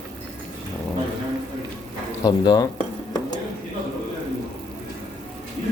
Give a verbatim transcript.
어, 감사합니다.